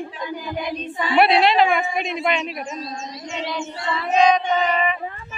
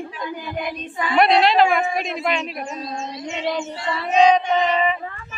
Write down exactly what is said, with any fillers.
मध्ये नाही ना वास कडी बाया निघत